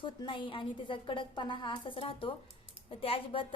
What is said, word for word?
होत नाही आणि त्याचा कडकपणा हा असाच राहतो. ते अजिबात